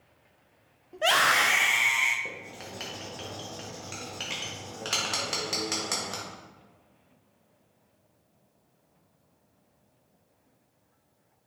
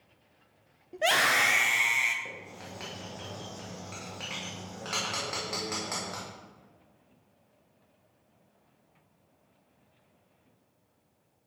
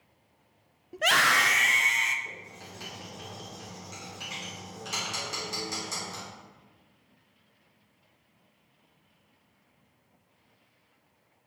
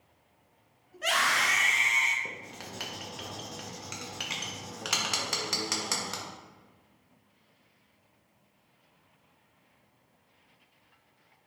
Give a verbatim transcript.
(no speech)